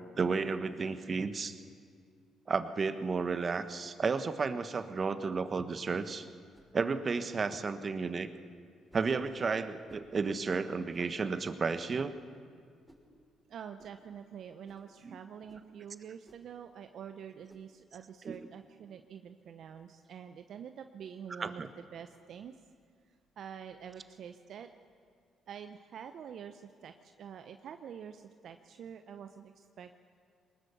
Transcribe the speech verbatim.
The way everything feeds a bit more relaxed. I also find myself drawn to local desserts. Every place has something unique. Have you ever tried a dessert on vacation that surprised you? Oh, definitely. When I was traveling a few years ago, I ordered a, des- a dessert I couldn't even pronounce, and it ended up being one of the best things I'd ever tasted. It had layers of text. Uh, it had layers of texture I wasn't expect.